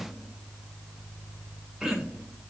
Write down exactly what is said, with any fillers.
(no speech)